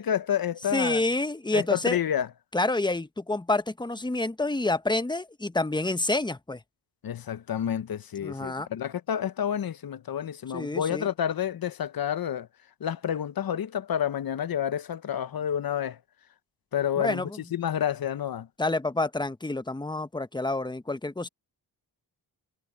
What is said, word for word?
esta, esta, sí, y esta entonces, trivia. Claro, y ahí tú compartes conocimientos y aprendes y también enseñas, pues. Exactamente, sí, sí. La Ajá, verdad que está, está buenísima, está buenísima. sí, Voy a sí. tratar de, de sacar las preguntas ahorita para mañana llevar eso al trabajo de una vez. Pero bueno, Bueno, pues, muchísimas gracias, Noah. dale, papá, tranquilo, estamos por aquí a la orden y cualquier cosa.